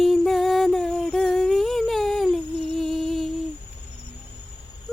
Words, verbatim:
ನಡುವಿನಲ್ಲಿ